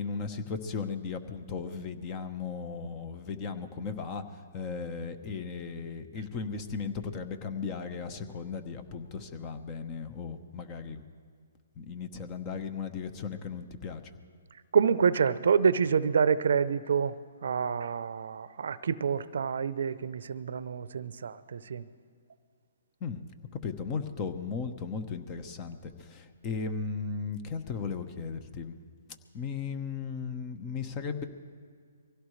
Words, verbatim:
in una situazione di appunto vediamo, vediamo come va eh, e, e il tuo investimento potrebbe cambiare a seconda di appunto se va bene o magari inizia ad andare in una direzione che non ti piace. Comunque certo, ho deciso di dare credito a, a chi porta idee che mi sembrano sensate, sì. Mm, ho capito, molto molto molto interessante. E mm, che altro volevo chiederti? Mi, mi sarebbe